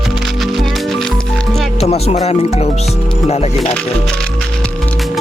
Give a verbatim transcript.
Ito mas maraming cloves lalagay natin.